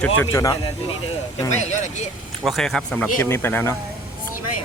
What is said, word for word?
จุดๆๆเนาะโอเคครับสำหรับคลิปนี้ไปแล้วเนาะ